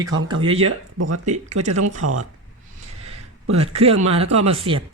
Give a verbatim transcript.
ของเก่าเยอะๆปกติก็จะต้องถอดเปิดเครื่องมาแล้วก็มาเสียบ